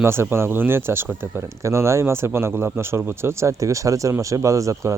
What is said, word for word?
মাছের পোনাগুলো নিয়ে চাষ করতে পারেন, কেননা এই মাছের পোনাগুলো আপনার সর্বোচ্চ চার থেকে সাড়ে চার মাসে বাজারজাত করা